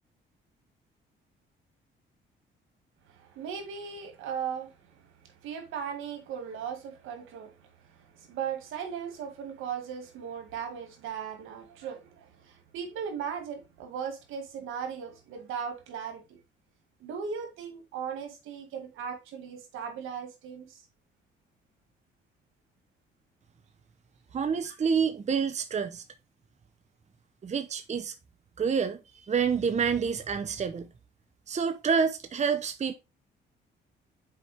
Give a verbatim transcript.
Maybe uh, fear, panic, or loss of control. But silence often causes more damage than uh, truth. People imagine worst case scenarios without clarity. Do you think honesty can actually stabilize teams? Honestly builds trust, which is cruel when demand is unstable. So, trust helps people